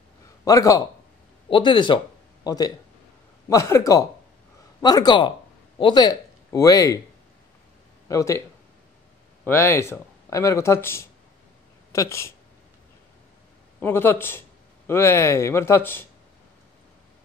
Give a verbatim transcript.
マルコ、お手でしょ。お手。マルコ、マルコ、お手。ウェイ。はい、お手。ウェイ、そう。はい、マルコ、タッチ。タッチ。マルコ、タッチ。ウェイ。マルコ、タッチ。